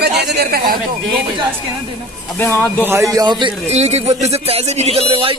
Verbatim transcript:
अबे हाँ दो भाई यहाँ पे एक एक बंदे से पैसे नहीं निकल रहे भाई।